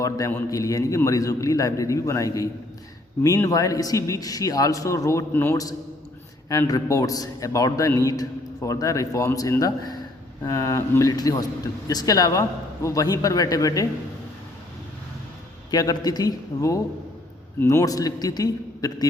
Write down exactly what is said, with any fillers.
For them, उनके लिए, यानी कि मरीजों के लिए लाइब्रेरी भी बनाई गई। मीनवाइल, इसी बीच, she also road notes and reports about the need for the reforms in the military hospital. इसके अलावा वो वहीं पर बैठे बैठे क्या करती थी, वो नोट्स लिखती थी